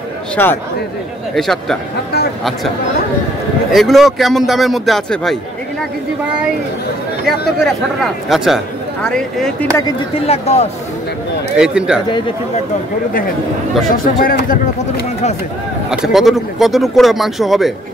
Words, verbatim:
সাত, এই সাতটা। আচ্ছা, এগুলো কেমন দামের মধ্যে আছে ভাই? এগুলা কেজি ভাই তিয়াত্তর করে ছোটটা। আচ্ছা, আর এই তিনটা কেজি তিন লাখ দশ। এই তিনটা এই যে তিন লাখ দশ গরু দেখেন দর্শক ভাইরা বিচার করে কতটুকু মাংস আছে। আচ্ছা, কতটুকু কতটুকু করে মাংস হবে?